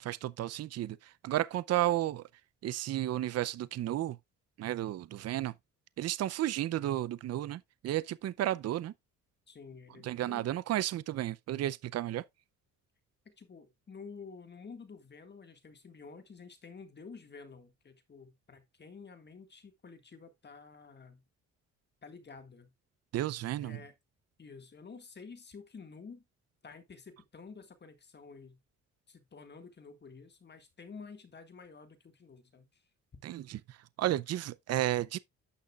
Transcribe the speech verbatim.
Faz total sentido. Agora, quanto ao esse universo do Knu, né, do, do Venom, eles estão fugindo do, do Knu, né? Ele é tipo o imperador, né? Sim, ele é Tô enganado. Eu tipo. não conheço muito bem. Poderia explicar melhor? É que, tipo, no, no mundo do Venom, a gente tem os simbiontes e a gente tem um deus Venom, que é, tipo, pra quem a mente coletiva tá, tá ligada. Deus Venom? É, isso. Eu não sei se o Knu tá interceptando essa conexão e se tornando o Knu por isso, mas tem uma entidade maior do que o Knu, sabe? Entendi. Olha, de, é, de